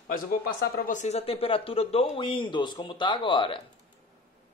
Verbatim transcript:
Mas eu vou passar para vocês a temperatura do Windows, como está agora.